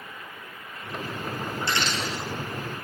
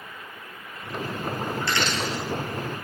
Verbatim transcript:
(no speech)